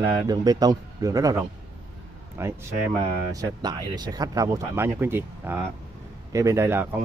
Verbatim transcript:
là đường bê tông, đường rất là rộng. Đấy, xe mà xe tải để xe khách ra vô thoải mái nha quý anh chị. Đó. Cái bên đây là có